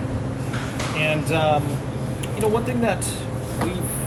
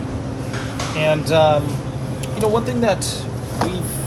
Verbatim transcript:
And um, you know, one thing that we've